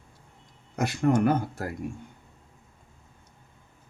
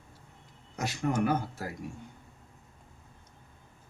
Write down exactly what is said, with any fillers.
ಅರಿಶಿನವನ್ನು ಹಾಕ್ತಾಯಿದ್ದೀನಿ.